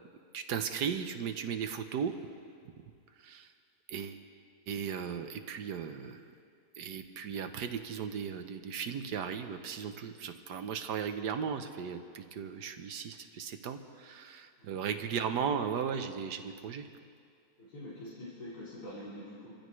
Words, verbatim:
tu t'inscris, tu mets, tu mets des photos, et, et, euh, et, puis, euh, et puis après, dès qu'ils ont des, des, des films qui arrivent, parce qu'ils ont tout, enfin, moi je travaille régulièrement, ça fait, depuis que je suis ici, ça fait sept ans, euh, régulièrement, ouais, ouais, j'ai des, j'ai des projets. Ok, mais qu'est-ce qui fait que c'est arrivé du coup?